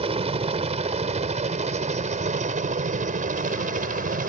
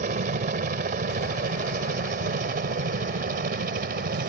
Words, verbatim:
(no speech)